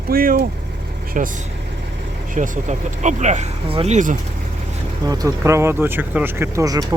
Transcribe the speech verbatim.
Пив. Зараз, зараз отак от, опля, залізу. Ось тут проводочок трошки теж